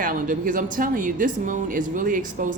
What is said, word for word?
calendar, because I'm telling you, this moon is really exposing